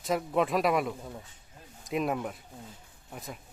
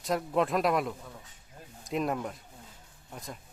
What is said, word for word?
আচ্ছা, গঠনটা ভালো, তিন নাম্বার। আচ্ছা।